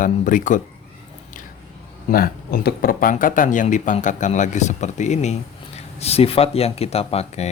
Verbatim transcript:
berikut. Nah, untuk perpangkatan yang dipangkatkan lagi seperti ini, sifat yang kita pakai